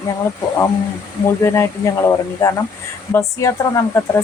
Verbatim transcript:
ഞങ്ങൾ മുഴുവനായിട്ട് ഞങ്ങൾ ഉറങ്ങി. കാരണം ബസ് യാത്ര നമുക്കത്ര